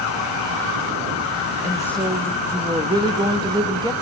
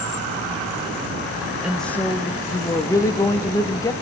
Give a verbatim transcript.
And so you are really going to live and get